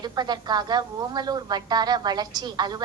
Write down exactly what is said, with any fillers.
எடுப்பதற்காக ஓமலூர் வட்டார வளர்ச்சி அலுவலர்